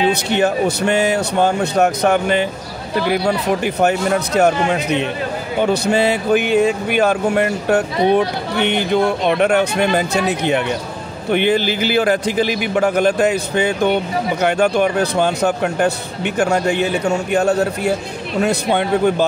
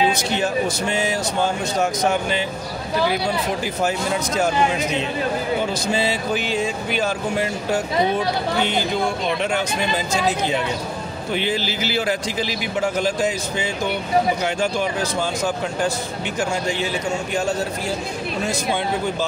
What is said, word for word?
Use किया, उसमें उस्मान मुश्ताक साहब ने तकरीबन पैंतालीस मिनट्स के आर्गूमेंट्स दिए और उसमें कोई एक भी आर्गूमेंट कोर्ट की जो ऑर्डर है उसमें मेंशन नहीं किया गया। तो ये लीगली और एथिकली भी बड़ा गलत है। इस पर तो बाकायदा तौर पे उस्मान साहब कंटेस्ट भी करना चाहिए, लेकिन उनकी आला ज़रफ़ी है, उन्हें इस पॉइंट पे कोई